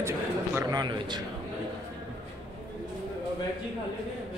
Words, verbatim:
for non-veg.